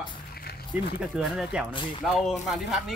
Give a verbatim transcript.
จิ้มพริกกับเกลือน่าจะแจ๋วนะพี่เรามาที่พักนี้